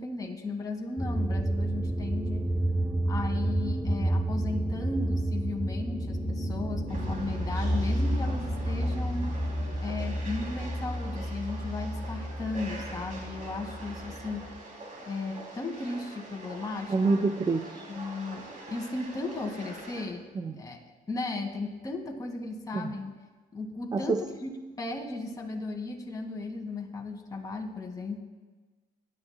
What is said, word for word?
independente. No Brasil não, no Brasil a gente tende a ir é, aposentando civilmente as pessoas conforme a idade, mesmo que elas estejam é, muito bem de saúde, assim, a gente vai descartando, sabe? Eu acho isso assim é, tão triste e problemático. É muito triste. Eles têm tanto a oferecer, é, né? Tem tanta coisa que eles sabem. O, o tanto que a gente perde de sabedoria tirando eles do mercado de trabalho, por exemplo.